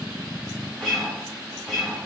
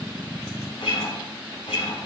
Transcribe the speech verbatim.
(no speech)